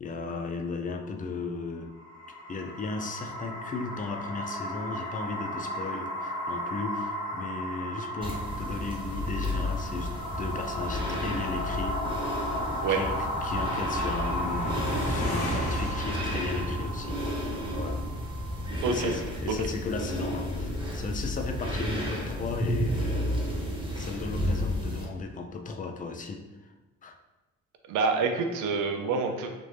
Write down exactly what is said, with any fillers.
Il y a, il y a, il y a un peu de... Il y, a, il y a un certain culte dans la première saison, j'ai pas envie de te spoil non plus, mais juste pour te donner une idée générale, c'est juste deux personnages très bien écrits, ouais. qui, qui enquêtent sur un monde fictif très bien écrit aussi. Voilà. Okay. Et, ça, et okay. ça c'est que la saison. Ça, ça fait partie de mon top trois et ça me donne l'occasion de te demander ton top trois à toi aussi. Bah écoute, euh, moi mon top